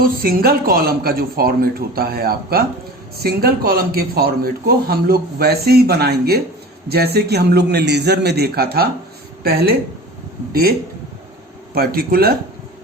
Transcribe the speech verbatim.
तो single column का जो फॉर्मेट होता है आपका, सिंगल कॉलम के फॉर्मेट को हम लोग वैसे ही बनाएंगे जैसे कि हम लोग ने लेजर में देखा था। पहले डेट, पर्टिकुलर,